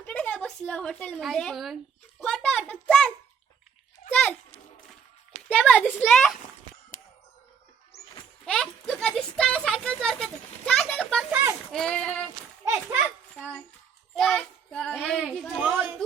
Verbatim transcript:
इकडे काय बसलं हॉटेल मध्ये? खोटं हॉटेल. चल चल ते बघ दिसले. ए तू का दिसताना सायकल चोरते? सायकल पकड. ए ए थांब. काय ए